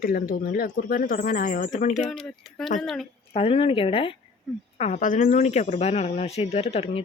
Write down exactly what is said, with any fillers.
ഇല്ലെന്ന് തോന്നുന്നു അല്ലേ? കുർബാന തുടങ്ങാനായോ? എത്ര മണിക്കാണ്? പതിനൊന്ന് മണിക്കാണ് ഇവിടെ. ആ പതിനൊന്ന് മണിക്കാണ് കുർബാന തുടങ്ങുന്നത്. പക്ഷേ ഇതുവരെ തുടങ്ങി